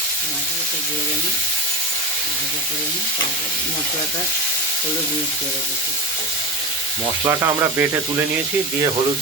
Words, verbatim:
মাটিটা দিয়ে নিই, ভাজা করে নিই, তারপর মশলাটা হলুদ মিক্স করে দিচ্ছি। মশলাটা আমরা বেটে তুলে নিয়েছি, দিয়ে হলুদ